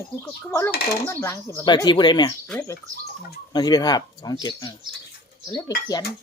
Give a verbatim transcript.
กูก็ว่าลงตรงข้างหลังสิแบบบางทีผู้ใดแม่เลยไปบางทีไปภาพสองเจ็ดเออเลยไปเขียน